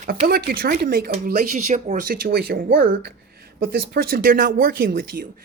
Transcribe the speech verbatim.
I feel like you're trying to make a relationship or a situation work, but this person, they're not working with you.